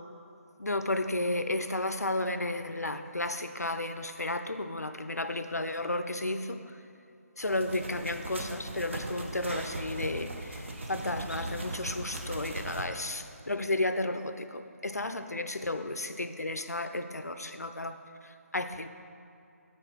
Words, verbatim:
No, porque está basado en la clásica de Nosferatu, como la primera película de horror que se hizo, solo que cambian cosas, pero no es como un terror así de fantasma, hace mucho susto y de nada, es lo que se diría terror gótico. Está bastante bien si te, si te interesa el terror, si no, claro, I think.